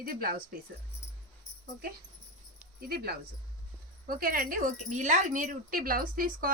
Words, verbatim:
ఇది blouse piece. Okay, ఇది blouse. ఓకేనండి. ఓకే, ఇలా మీరు ఉట్టి బ్లౌజ్ తీసుకోవాలి